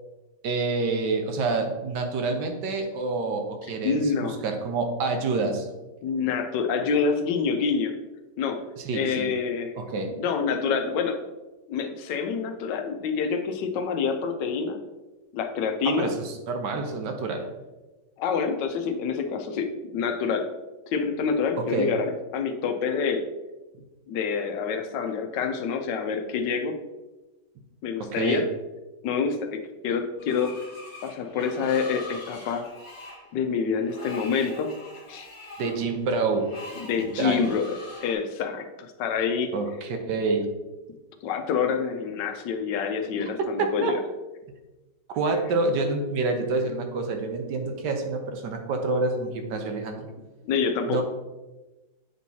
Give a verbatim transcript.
Eh, o sea, naturalmente o, o quieres No, buscar como ayudas. natu- ayudas, guiño, guiño. No, Sí, sí, eh, ok. no, natural. Bueno, me- semi-natural, diría yo que sí tomaría proteína, la Ah, pero eso creatina. es normal, eso es natural. Ah, bueno, entonces sí, en ese caso sí, natural. cien por ciento natural, Ok, quiero llegar a, a mi tope de, de a ver hasta dónde alcanzo, ¿no? O sea, a ver qué llego. Me ok. gustaría, no me gusta, eh, quiero, quiero pasar por esa eh, eh, etapa de mi vida en este momento De Jim Bro de y gym, tal. brother. Exacto, estar ahí Ok. cuatro horas en el gimnasio diarias y ver hasta dónde puedo llegar. Cuatro, yo no- mira, yo te voy a decir una cosa, yo no entiendo qué hace una persona cuatro horas en un gimnasio, Alejandro. No, yo tampoco. No,